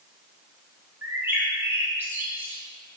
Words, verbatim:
(no speech)